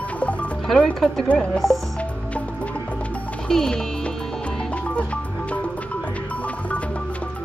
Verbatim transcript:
How do I cut the grass? He